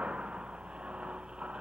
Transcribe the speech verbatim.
(no speech)